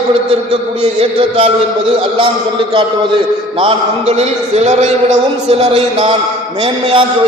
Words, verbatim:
ஏற்படுத்தியிருக்கக்கூடிய ஏற்றத்தாழ்வு என்பது அல்லாஹ் சொல்லி காட்டுவது, நான் உங்களில் சிலரை விடவும் சிலரை நான் மேன்மையாக